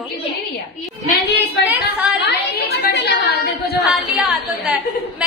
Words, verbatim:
मेहंदी देखो जो हाथ होता है।